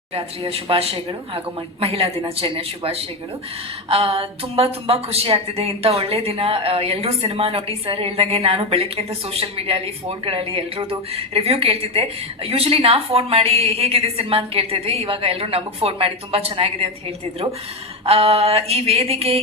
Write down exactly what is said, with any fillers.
ರಾತ್ರಿಯ ಶುಭಾಶಯಗಳು ಹಾಗೂ ಮಹಿಳಾ ದಿನಾಚರಣೆಯ ಶುಭಾಶಯಗಳು. ತುಂಬಾ ತುಂಬಾ ಖುಷಿ ಆಗ್ತಿದೆ. ಇಂಥ ಒಳ್ಳೆ ದಿನ ಎಲ್ಲರೂ ಸಿನಿಮಾ ನೋಡಿ. ಸರ್ ಹೇಳ್ದಂಗೆ ನಾನು ಬೆಳಗ್ಗೆಯಿಂದ ಸೋಷಿಯಲ್ ಮೀಡಿಯಾಲಿ ಫೋನ್ಗಳಲ್ಲಿ ಎಲ್ಲರದ್ದು ರಿವ್ಯೂ ಕೇಳ್ತಿದ್ದೆ. ಯೂಶಲಿ ನಾ ಫೋನ್ ಮಾಡಿ ಹೇಗಿದೆ ಸಿನಿಮಾ ಅಂತ ಕೇಳ್ತಿದ್ವಿ. ಇವಾಗ ಎಲ್ಲರೂ ನಮಗೆ ಫೋನ್ ಮಾಡಿ ತುಂಬಾ ಚೆನ್ನಾಗಿದೆ ಅಂತ ಹೇಳ್ತಿದ್ರು. ಈ ವೇದಿಕೆ